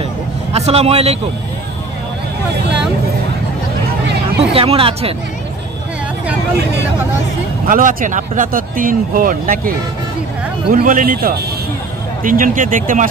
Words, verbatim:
আসসালামু আলাইকুম। আপু কেমন আছেন? ভালো আছেন? আপনারা তো তিন বোন নাকি? ভুল বলেনি তো? তিনজনকে দেখতে